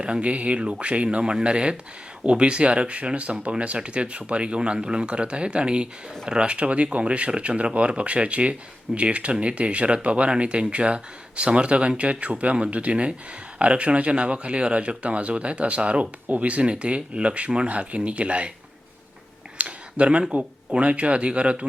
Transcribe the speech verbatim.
रंगे हे लोकशाही न मानणारे आहेत. ओबीसी आरक्षण संपवण्यासाठी ते सुपारी घेऊन आंदोलन करत आहेत आणि राष्ट्रवादी काँग्रेस शरदचंद्र पवार पक्षाचे ज्येष्ठ नेते शरद पवार आणि त्यांच्या समर्थकांच्या छुप्या मदतीने आरक्षणाच्या नावाखाली अराजकता माजवत आहेत असा आरोप ओबीसी नेते लक्ष्मण हाकेंनी केला आहे. दरम्यान को कोणाच्या अधिकारातून